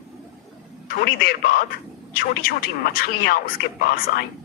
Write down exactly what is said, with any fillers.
थोड़ी देर बाद छोटी छोटी मछलियां उसके पास आईं।